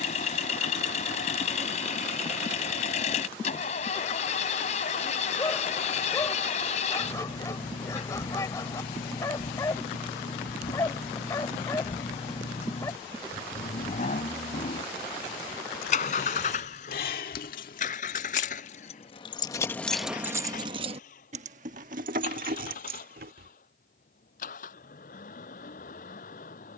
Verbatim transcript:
(no speech)